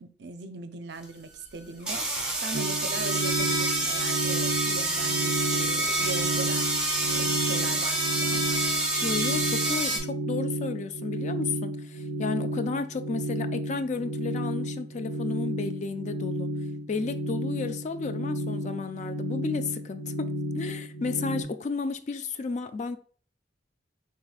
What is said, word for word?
zihnimi dinlendirmek istediğimde ben de mesela öyle yapabilirim. Çok, çok doğru söylüyorsun, biliyor musun? Yani o kadar çok mesela ekran görüntüleri almışım, telefonumun belleğinde dolu. Bellek dolu uyarısı alıyorum ha son zamanlarda. Bu bile sıkıntı. Mesaj, okunmamış bir sürü bank